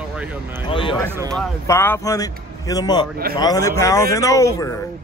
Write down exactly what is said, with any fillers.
Right here, man. Oh, yeah. five hundred, hit them up. five hundred pounds and over.